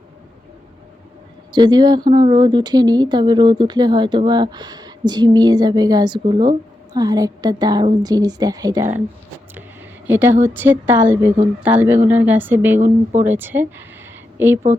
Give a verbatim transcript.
যদিও এখনও রোদ উঠেনি, তবে রোদ উঠলে হয়তোবা ঝিমিয়ে যাবে গাছগুলো। আর একটা দারুণ জিনিস দেখাই দাঁড়ান, এটা হচ্ছে তাল বেগুন। তাল বেগুনের গাছে বেগুন পড়েছে। এই